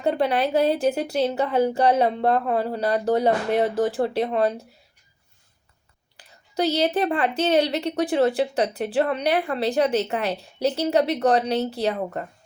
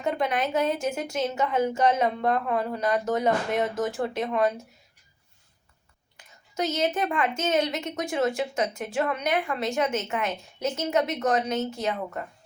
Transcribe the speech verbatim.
कर बनाए गए हैं, जैसे ट्रेन का हल्का लंबा हॉर्न होना, दो लंबे और दो छोटे हॉर्न। तो ये थे भारतीय रेलवे के कुछ रोचक तथ्य जो हमने हमेशा देखा है लेकिन कभी गौर नहीं किया होगा।